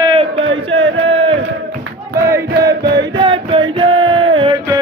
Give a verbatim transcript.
Mayday! Mayday! Mayday! Mayday!